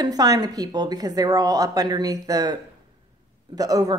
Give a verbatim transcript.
couldn't find the people because they were all up underneath the the overhang.